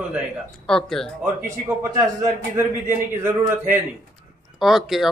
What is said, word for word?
हो जाएगा। ओके। और किसी को पचास हजार की इधर भी देने की जरूरत है नहीं। ओके।